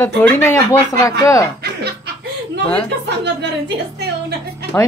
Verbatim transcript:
थोड़ी ना यहाँ बस राख्छ। नमितको संगत गरे चाहिँ यस्तै हो न।